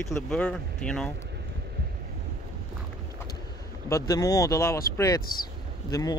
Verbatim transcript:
little bird, you know. But the more the lava spreads, the more